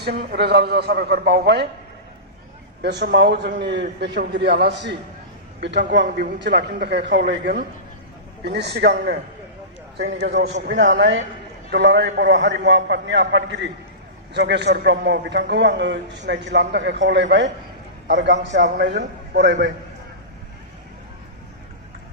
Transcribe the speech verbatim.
रोजा रोजा साबायखर बावबाय बे समाव जोंनि बेखेवगिरि आलासि बिथांखौ आं बिबुंथि लाखिनो थाखाय खावलायगोन। बिनि सिगांनो जोंनि गेजेराव सफैनो हानाय दुलाराय बर' हारिमु आफादनि आफादगिरि जगेश्वर ब्रह्म बिथांखौ आङो सिनायथि लानो थाखाय खावलायबाय आरो गांसे आर'नाइजों बरायबाय।